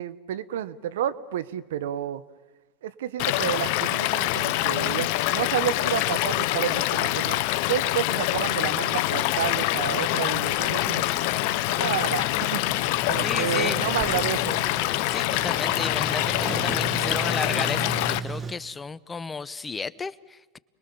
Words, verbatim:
Eh, películas de terror, pues sí, pero es que siento que la no sabía qué iba a pasar en cada una. ¿Qué cosas acaban de la misma pasada? Sí, sí, no me agradé. Sí, totalmente. Imagínate cómo también quisieron alargar esto. Creo que son como siete.